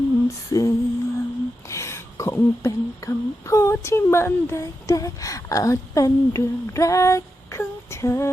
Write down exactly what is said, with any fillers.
เสื่อมคงเป็นคำพูดที่มันแดกๆอาจเป็นเรื่องแรกของเธอ